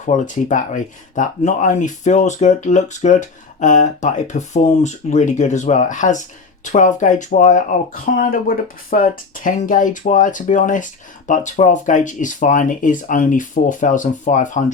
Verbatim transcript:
quality battery that not only feels good, looks good, uh, but it performs really good as well. It has twelve gauge wire. I kind of would have preferred ten gauge wire, to be honest, but twelve gauge is fine. It is only four thousand five hundred